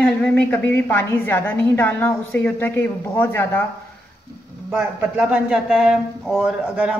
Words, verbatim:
हलवे में कभी भी पानी ज़्यादा नहीं डालना, उससे ये होता है कि वो बहुत ज़्यादा पतला बन जाता है। और अगर हम